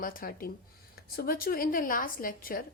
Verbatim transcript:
thirteen. So बच्चों, in the last lecture